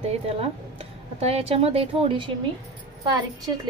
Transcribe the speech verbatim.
त्याला आता याच्यामध्ये थोडीशी मी बारीक चिरली